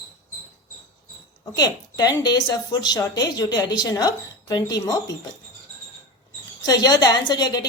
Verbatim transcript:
Okay, ten days of food shortage due to addition of twenty more people. So here the answer you are getting